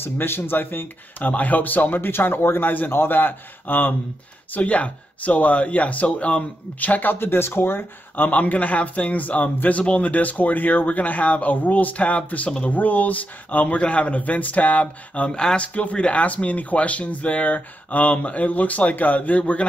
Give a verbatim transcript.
submissions, I think. Um, I hope so. I'm going to be trying to organize it and all that. Um, so yeah. So uh, yeah, so um, check out the Discord. Um, I'm going to have things um, visible in the Discord here. We're going to have a rules tab for some of the rules. Um, we're going to have an events tab. Um, ask, feel free to ask me any questions there. Um, it looks like uh, we're going to